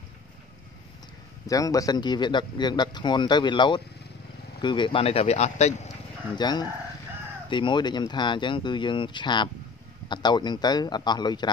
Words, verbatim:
chẳng bớt sinh chi việc đặt việc đặt ngôn tới việc lâu cứ việc ban này là việc át tích chẳng thì mối để nhầm tha chẳng cứ dừng chạp à tàu nhưng tới ở lối